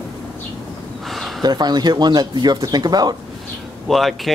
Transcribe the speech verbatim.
Did I finally hit one that you have to think about? Well, I can't.